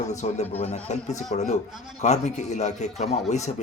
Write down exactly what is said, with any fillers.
ಸೌಲಭ್ಯವನ್ನು ಕಲ್ಪಿಸಿಕೊಡಲು ಕಾರ್ಮಿಕ ಇಲಾಖೆ ಕ್ರಮ ವಹಿಸಬೇಕು